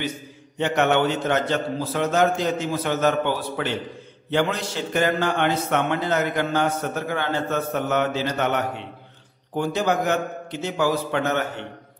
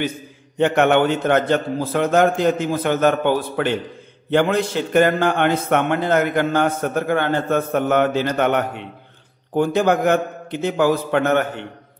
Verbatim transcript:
या कालावधीत राज्यात मुसळधार ते अतिमुसळधार पाऊस पडेल। यामुळे शेतकऱ्यांना आणि सामान्य नागरिकांना सतर्क राहण्याचा सल्ला देण्यात आला आहे। कोणत्या भागात किती पाऊस पडणार आहे